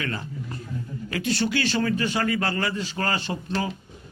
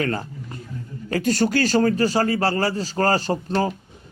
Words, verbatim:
না। একটি সুখী সমৃদ্ধশালী বাংলাদেশ গড়ার স্বপ্ন